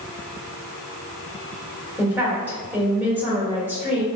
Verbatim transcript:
In fact, in Midsummer Night's Dream,